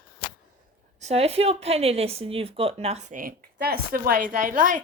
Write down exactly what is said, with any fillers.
So if you're penniless and you've got nothing, that's the way they like